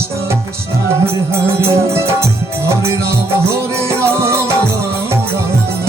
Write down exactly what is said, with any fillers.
Hare Hare, Hare Rama, Hare Rama, Rama Rama.